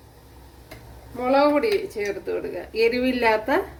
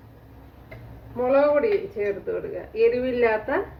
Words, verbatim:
മുളക് പൊടി ചേർത്ത് കൊടുക്കുക. എരിവില്ലാത്ത